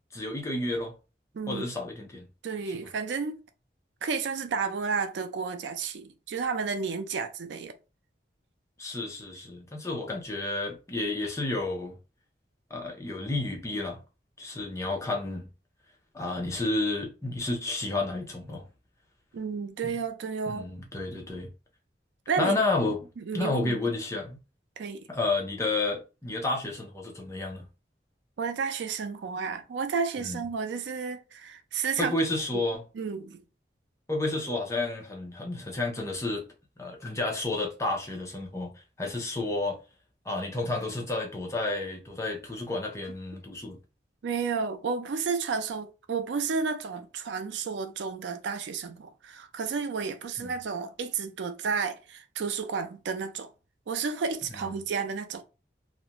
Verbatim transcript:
只有一个月咯，或者是嗯，少一点点。对，反正可以算是 double 啦，德国的假期就是他们的年假之类的。是是是，但是我感觉也也是有呃有利与弊啦，就是你要看啊、你是你是喜欢哪一种咯。嗯，对哦，对哦。嗯，对对对。那那你，那我嗯你问，那我可以问一下，可以。呃，你的你的大学生活是怎么样呢？我的大学生活啊，我的大学生嗯，活就是时常会不会是说嗯。会不会是说好像很很很像真的是呃人家说的大学的生活，还是说啊、你通常都是在躲在躲在图书馆那边读书？没有，我不是传说，我不是那种传说中的大学生活，可是我也不是那嗯种一直躲在图书馆的那种，我是会一直跑回嗯。家的那种。